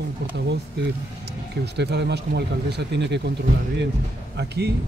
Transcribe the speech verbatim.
Portavoz, de, que usted además como alcaldesa tiene que controlar bien. Aquí